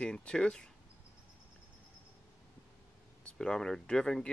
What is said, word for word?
fifteen tooth. Speedometer driven gear.